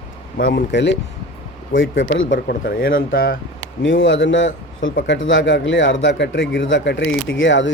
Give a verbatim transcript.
ಮಾಮನ ಕೈಲಿ ವೈಟ್ ಪೇಪರಲ್ಲಿ ಬರ್ಕೊಡ್ತಾರೆ. ಏನಂತ, ನೀವು ಅದನ್ನು ಸ್ವಲ್ಪ ಕಟ್ಟಿದಾಗಲಿ, ಅರ್ಧ ಕಟ್ಟರೆ ಗಿರ್ದ ಕಟ್ಟರೆ ಇಟ್ಟಿಗೆ ಅದು